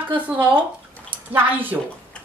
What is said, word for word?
各丝绸压一宿。